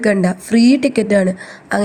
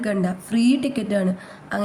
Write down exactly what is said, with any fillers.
കണ്ട ഫ്രീ ടിക്കറ്റാണ്.